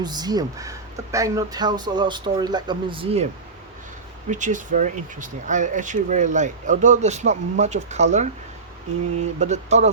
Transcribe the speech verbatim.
museum. The banknote tells a lot of story like a museum, which is very interesting. I actually really like, although there's not much of color, uh, but the thought of